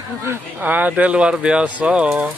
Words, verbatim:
Ada luar biasa.